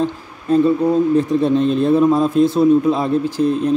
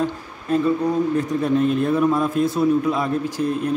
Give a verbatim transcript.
Angle को बेहतर करने के लिए। अगर हमारा फेस हो न्यूट्रल आगे पीछे यानी